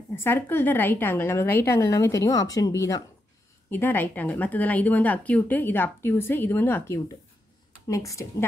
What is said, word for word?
Circle the right angle. நமக்கு right ஆங்கிள்னாவே தெரியும், option B தான். இதுதான் ரைட் ஆங்கிள். மற்றதெல்லாம் இது வந்து அக்யூட்டு, இது அப்டியூஸு, இது வந்து அக்யூட்டு. நெக்ஸ்ட், த